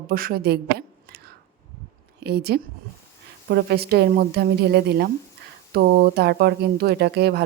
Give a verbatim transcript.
অবশ্যই দেখবে। এই যে পুরো পেস্টটা এর মধ্যে আমি ঢেলে দিলাম। তো তারপর কিন্তু এটাকে